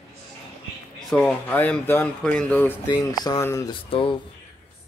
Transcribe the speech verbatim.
So I am done putting those things on in the stove.